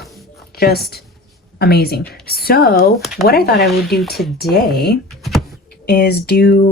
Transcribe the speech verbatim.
Just amazing. So what I thought I would do today is do